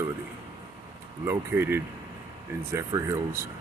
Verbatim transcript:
Located in Zephyrhills,